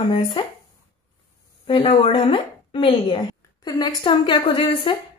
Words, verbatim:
हमें से पहला वर्ड हमें मिल गया है। फिर नेक्स्ट हम क्या खोजे, जैसे